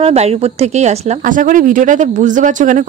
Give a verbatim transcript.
বাড়ির উপর থেকেই আসলাম। আশা করি ভিডিওটাতে বুঝতে পারছো কেন